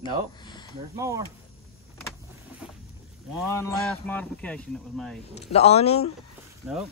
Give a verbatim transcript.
Nope, there's more. One last modification that was made. The awning? Nope,